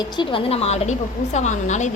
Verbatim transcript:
bedsheet வந்து நம்ம already இப்போ புதுசாக வாங்கினால இது